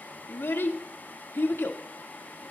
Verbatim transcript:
Ready? Here we go.